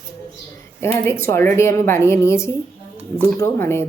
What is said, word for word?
এখানে দেখছো অলরেডি আমি বানিয়ে নিয়েছি দুটো, মানে